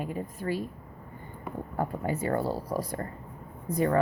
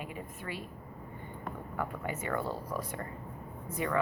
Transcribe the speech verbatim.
negative three. I'll put my zero a little closer. Zero.